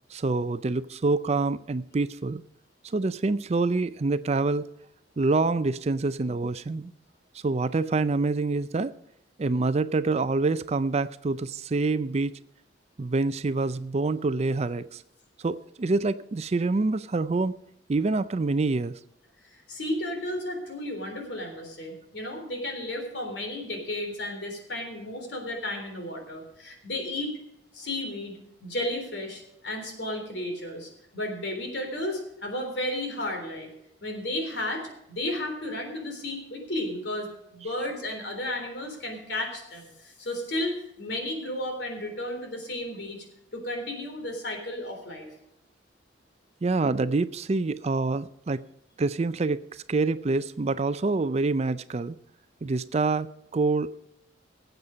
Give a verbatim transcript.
So they look so calm and peaceful. So they swim slowly and they travel long distances in the ocean. So what I find amazing is that a mother turtle always comes back to the same beach when she was born to lay her eggs. So it is like she remembers her home even after many years. Sea turtles are truly wonderful, I must say. You know, they can live for many decades and they spend most of their time in the water. They eat seaweed, jellyfish, and small creatures. But baby turtles have a very hard life. When they hatch, they have to run to the sea quickly because birds and other animals can catch them. So, still, many grow up and return to the same beach to continue the cycle of life. Yeah, the deep sea, uh, like they seems like a scary place, but also very magical. It is dark, cold,